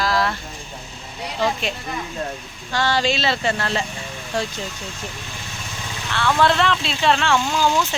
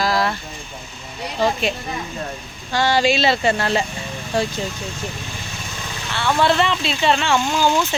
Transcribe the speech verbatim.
okay ஆ வெயிலில் இருக்கிறதுனால okay okay okay அவர் தான் அப்படி இருக்காருன்னா அம்மாவும்